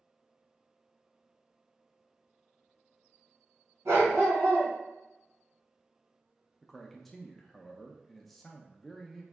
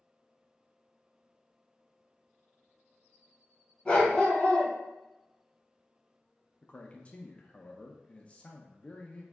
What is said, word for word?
The cry continued, however, and it sounded very